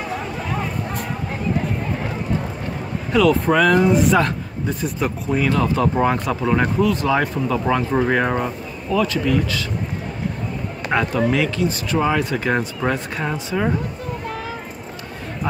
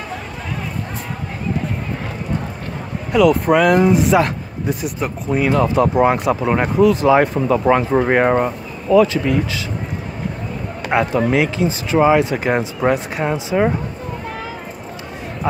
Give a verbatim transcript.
Hello friends, this is the Queen of the Bronx Apollonia Cruise, live from the Bronx Riviera Orchard Beach at the Making Strides Against Breast Cancer.